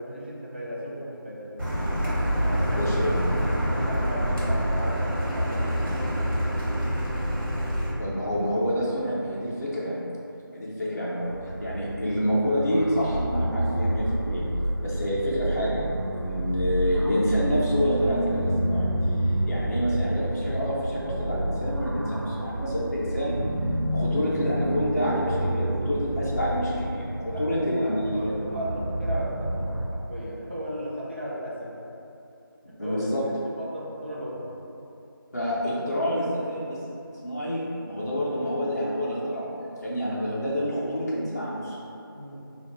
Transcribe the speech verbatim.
ما هو هو ده السؤال، هي دي الفكره، هي دي الفكره يعني المقوله دي صح، انا معاك فيها مية في المية. بس هي الفكره في حاجه ان الانسان نفسه هو اللي طلع الذكاء الاصطناعي. يعني هي مثلا يعني مفيش حاجه اه مفيش حاجه واخده على الانسان ولا الانسان نفسه. يعني مثلا الانسان خطوره الانابول ده عليه مش كبيره، خطوره الاسد عليه مش كبيره، خطوره الانابول بالظبط. فاختراع الذكاء الاصطناعي هو ده برضه، ما هو ده هو الاختراع، يعني فاهمني؟ يعني ده ده من خطوره الانسان على نفسه.